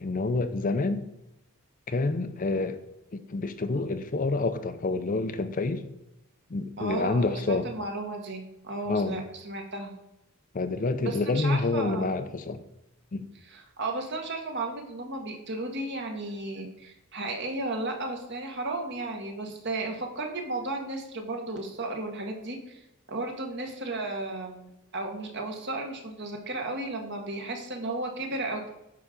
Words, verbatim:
ان هو زمان كان آه، بيشتروه الفقراء اكتر، او اللي هو اللي كان فقير بيبقى عنده اه، سمعت حصان. المعلومة دي، اه اه، لا سمعتها. فدلوقتي بس انا مش الغني هو اللي عارفة. معاه الحصان. م. اه بس انا مش عارفة معلومة ان هما بيقتلوه دي يعني حقيقية ولا لأ، بس يعني حرام يعني. بس فكرني بموضوع النسر برضو والصقر والحاجات دي. برضو النسر آم، او مش او الصقر، مش متذكرة قوي، لما بيحس ان هو كبر او